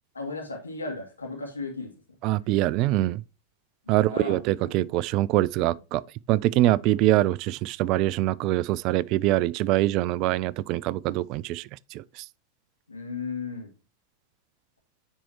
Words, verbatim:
あ、思い出した。ピーアール です。株価収益率。あ、ピーアール ね。うん。アールオーイー は低下傾向、資本効率が悪化。一般的には ピービーアール を中心としたバリエーションの悪化が予想され、ピービーアールいち 倍以上の場合には特に株価動向に注視が必要です。うーん。